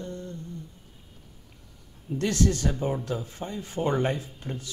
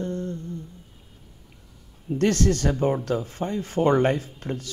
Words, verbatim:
This is about the five-fold life principle.